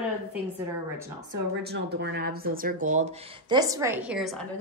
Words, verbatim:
What are the things that are original? So original doorknobs, those are gold. This right here is under